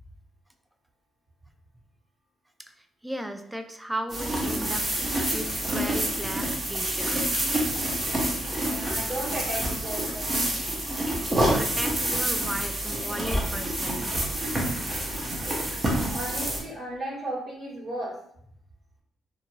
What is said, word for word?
Yes, that's how we end up with twelve lakh t-shirts. Don't attach them. Protect your wi- wallet personally. Honestly, online shopping is worse.